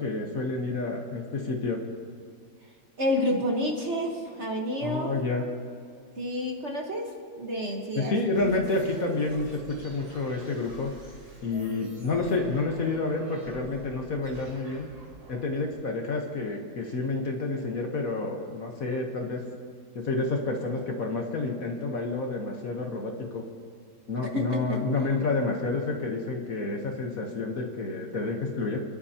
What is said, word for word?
que suelen ir a, a este sitio. El grupo Nietzsche ha Oh, venido. ya. ¿Sí conoces? De, sí, Eh, Sí, has- realmente aquí también se escucha mucho ese grupo y no lo sé, no lo he seguido a ver porque realmente no sé bailar muy bien. He tenido exparejas que, que sí me intentan enseñar, pero no sé, tal vez yo soy de esas personas que por más que lo intento, bailo demasiado robótico. No, no, no me entra demasiado eso que dicen que esa sensación de que te dejes fluir.